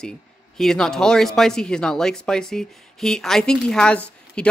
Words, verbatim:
He does not tolerate okay. spicy. He does not like spicy. He, I think he has